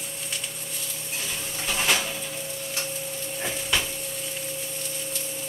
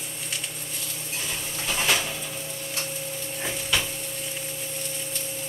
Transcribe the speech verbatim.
(no speech)